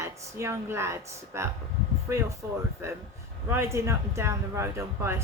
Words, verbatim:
lads, young lads, about three or four of them, riding up and down the road on bicycles.